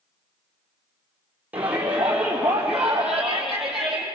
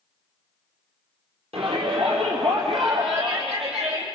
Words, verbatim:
(no speech)